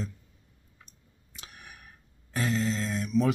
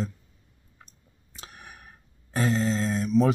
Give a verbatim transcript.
è molto